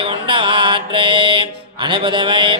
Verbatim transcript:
உண்டவாற்றை அனைபதவை